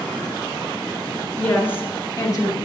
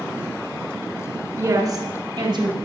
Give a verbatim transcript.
Yes, I do.